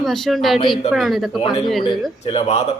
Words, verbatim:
വർഷമുണ്ടായിട്ട് ഇപ്പോഴാണ് ഇതൊക്കെ പറഞ്ഞു വരുന്നത്. ചില വാദ